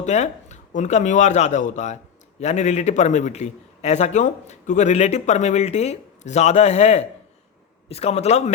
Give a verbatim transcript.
होते हैं उनका म्यू आर ज़्यादा होता है, यानी रिलेटिव परमेबिलिटी। ऐसा क्यों? क्योंकि रिलेटिव परमेबिलिटी ज़्यादा है, इसका मतलब